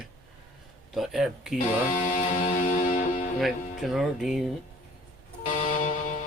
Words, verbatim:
The F key, huh? Right, tenor, D.